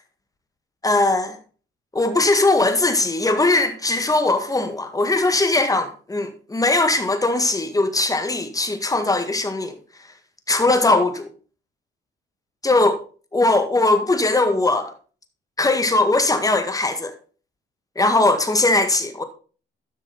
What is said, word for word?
呃，我不是说我自己，也不是只说我父母啊，我是说世界上，嗯，没有什么东西有权利去创造一个生命，除了造物主。就我我不觉得我可以说我想要一个孩子，然后从现在起我